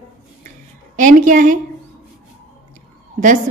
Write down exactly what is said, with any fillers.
n क्या है? दस